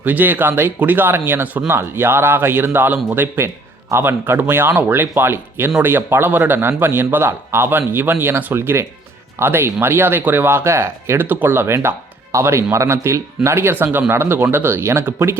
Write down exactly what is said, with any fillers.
விஜயகாந்தை குடிகாரன் என சொன்னால் யாராக இருந்தாலும் உதைப்பேன். அவன் கடுமையான உழைப்பாளி, என்னுடைய பல வருட நண்பன் என்பதால் அவன் இவன் என சொல்கிறேன். அதை மரியாதை குறைவாக எடுத்துக்கொள்ள வேண்டாம். அவரின் மரணத்தில் நடிகர் சங்கம் நடந்து கொண்டது எனக்கு பிடிக்க